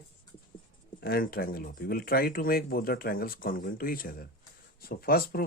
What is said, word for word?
and triangle O P. We'll try to make both the triangles congruent to each other. So first proof